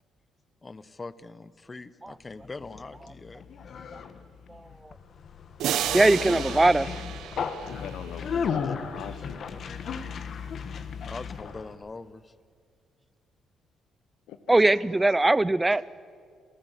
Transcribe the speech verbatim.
On the fucking pre, I can't bet on hockey yet. Yeah, you can have Bovada. Bet on the overs. I was gonna bet on the overs. Oh yeah, you can do that. I would do that.